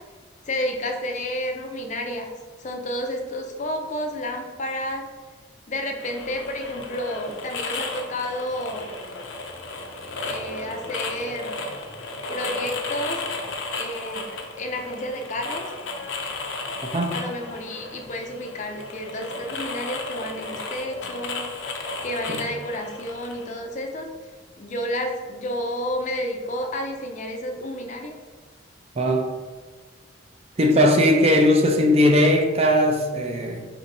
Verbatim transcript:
se dedica a hacer luminarias. Son todos estos focos, lámparas. De repente, por ejemplo, también nos ha tocado eh, hacer proyectos eh, en agencias de carros. Ajá. A lo mejor y, y puedes ubicar de que todas estas luminarias que van en el techo, que van en la decoración y todos estos, yo las, yo me dedico a diseñar esas luminarias. Ah. Tipo así que luces indirectas. Eh...